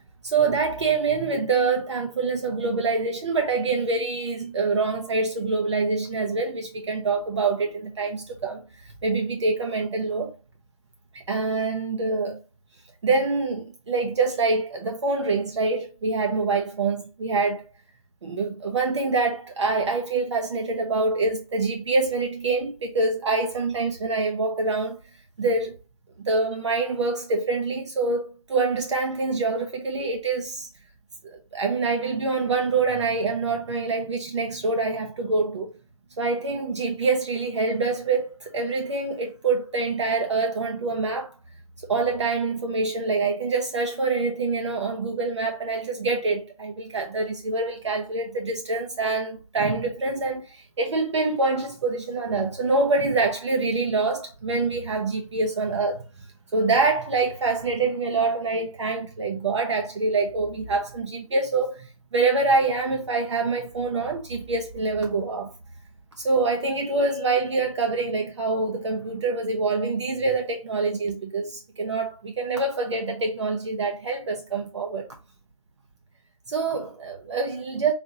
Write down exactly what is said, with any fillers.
So that came in with the thankfulness of globalization, but again, very uh, wrong sides to globalization as well, which we can talk about it in the times to come. Maybe we take a mental load. And uh, then, like, just like the phone rings, right? We had mobile phones, we had one thing that I, I feel fascinated about is the G P S when it came, because I sometimes when I walk around there, the mind works differently. So to understand things geographically, it is, I mean, I will be on one road and I am not knowing like which next road I have to go to. So I think G P S really helped us with everything. It put the entire earth onto a map. So all the time information, like I can just search for anything, you know, on Google Map and I'll just get it. I will cal- the receiver will calculate the distance and time difference, and it will pinpoint its position on Earth. So nobody is actually really lost when we have G P S on Earth. So that like fascinated me a lot, and I thanked like God actually, like, oh, we have some G P S. So wherever I am, if I have my phone on, G P S will never go off. So I think it was while we are covering like how the computer was evolving, these were the technologies, because we cannot we can never forget the technology that helped us come forward. So uh, uh, just